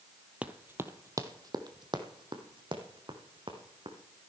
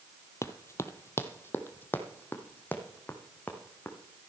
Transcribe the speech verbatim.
(no speech)